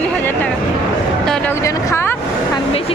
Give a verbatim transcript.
হাজার টাকা। তো লোকজন খা, আমি বেশি